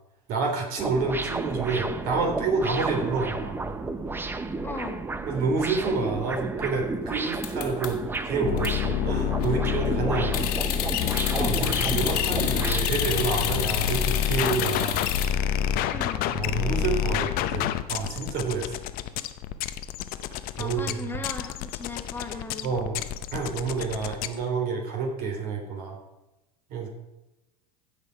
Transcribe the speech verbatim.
나랑 같이 놀던 친구 중에 나만 빼고 나머지는 울어. 그래서 너무 슬픈 거야. 나도 그냥 그 일단 그 걔를 울었어. 너네끼리 어디 갔나? 어, 뭐 자기가 사는데 애들 왜 안 가냐? 그래서 어, 너무 슬픈 거야. 아, 진짜 그랬어. 너무 연락을 지낼 뻔. 어, 너무 내가 인간관계를 가볍게 생각했구나.